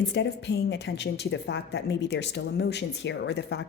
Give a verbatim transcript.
Instead of paying attention to the fact that maybe there's still emotions here, or the fact